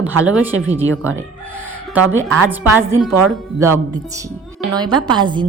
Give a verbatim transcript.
ভালোবেসে ভিডিও করে। তবে আজ পাঁচ দিন পর ব্লগ দিচ্ছি, নয় বা পাঁচ দিন